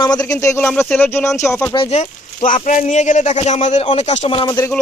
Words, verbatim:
আমাদের কিন্তু এগুলো আমরা সেলের জন্য আনছি অফার প্রাইসে। তো আপনারা নিয়ে গেলে দেখা যায় আমাদের অনেক কাস্টমার আমাদের এগুলো